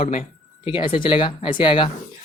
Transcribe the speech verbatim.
में, ठीक है, ऐसे चलेगा, ऐसे आएगा।